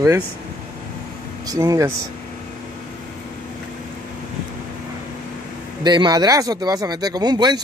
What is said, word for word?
¿Ves? Chingas. De madrazo te vas a meter como un buen